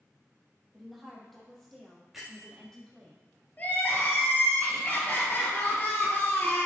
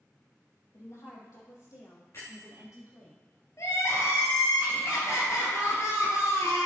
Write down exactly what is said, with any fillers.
But in the heart of Douglas Dale was an empty plate.